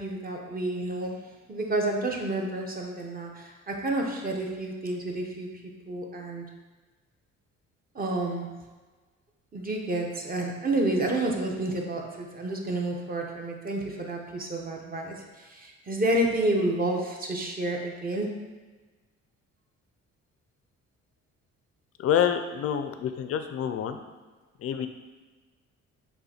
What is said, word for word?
in that way, you know, because I'm just remembering something now. I kind of shared a few things with a few people, and um, do you get? And anyways, I don't want to even think about it. I'm just gonna move forward from it. Thank you for that piece of advice. Is there anything you would love to share again? Well, no, we can just move on. Maybe